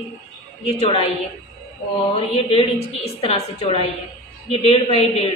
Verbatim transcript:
ये चौड़ाई है और ये डेढ़ इंच की इस तरह से चौड़ाई है। ये डेढ़ बाई डेढ़